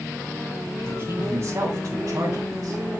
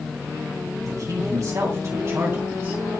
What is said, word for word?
He himself took charge of this.